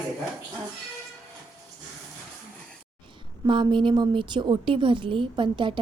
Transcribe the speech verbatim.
मामीने मम्मीची ओटी भरली, पण त्या